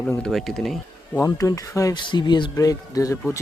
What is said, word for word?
Problem কিন্তু বাইকটিতে নেই। One twenty five CBS brake দুই হাজার পঁচিশ